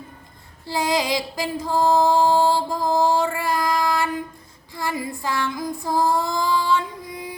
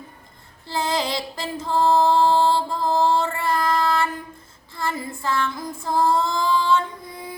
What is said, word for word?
เลขเป็นโทโบราณท่านสั่งสอน